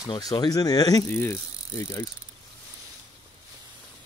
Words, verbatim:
Nice size, isn't he, eh? He is. Here he goes.